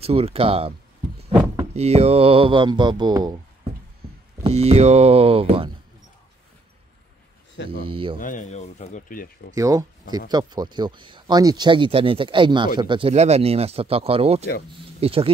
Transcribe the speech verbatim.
córka. Jovan, babo. Jovan. Jó. Nagyon jól utazott, ügyes volt. Jó? Tip-top volt, jó. Annyit segítenétek egy másodperc, hogy levenném ezt a takarót, jó. És csak